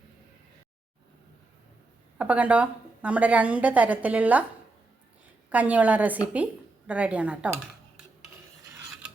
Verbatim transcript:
അപ്പോൾ കണ്ടോ, നമ്മുടെ രണ്ട് തരത്തിലുള്ള കഞ്ഞിവെള്ളം റെസിപ്പി റെഡിയാണ് കേട്ടോ.